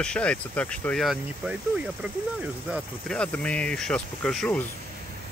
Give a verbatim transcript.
Прощается, так что я не пойду, я прогуляюсь, да, тут рядом, и сейчас покажу.